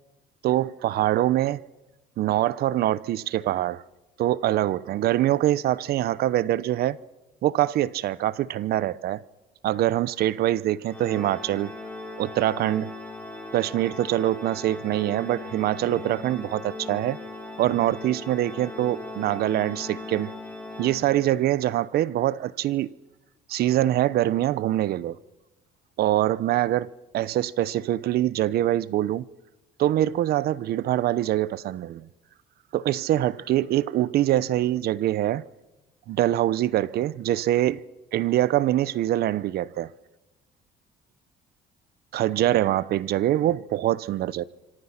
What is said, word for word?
तो पहाड़ों में नॉर्थ और नॉर्थ ईस्ट के पहाड़ तो अलग होते हैं। गर्मियों के हिसाब से यहाँ का वेदर जो है, वो काफ़ी अच्छा है, काफ़ी ठंडा रहता है। अगर हम स्टेट वाइज़ देखें तो हिमाचल, उत्तराखंड, कश्मीर तो चलो उतना सेफ नहीं है, बट हिमाचल, उत्तराखंड बहुत अच्छा है। और नॉर्थ ईस्ट में देखें तो नागालैंड, सिक्किम, ये सारी जगह है जहाँ पे बहुत अच्छी सीज़न है गर्मियाँ घूमने के लिए। और मैं अगर ऐसे स्पेसिफ़िकली जगह वाइज़ बोलूँ, तो मेरे को ज़्यादा भीड़-भाड़ वाली जगह पसंद नहीं है। तो इससे हट के एक ऊटी जैसा ही जगह है, डलहौज़ी करके, जिसे इंडिया का मिनी स्विट्ज़रलैंड भी कहते हैं। खज्जर है वहाँ पे एक जगह, वो बहुत सुंदर जगह है।